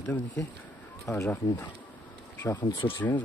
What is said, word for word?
Demek ki ha, жақын жақын түсірсеңіз